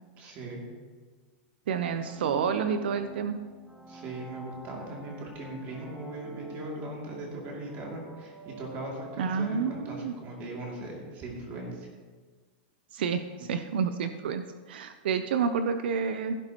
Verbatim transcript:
Tienen solos y todo el tema. sí, me gustaba también porque mi primo como que me metió en la onda de tocar guitarra y tocaba esas canciones, pues Ah, entonces como que uno se, se influencia. sí, sí, uno se influencia. De hecho, me acuerdo que